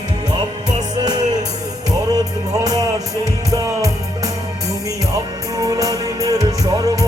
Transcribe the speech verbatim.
আব্বাসের দরদ ভরা সেই গান, তুমি আব্দুল আলিমের সর্ব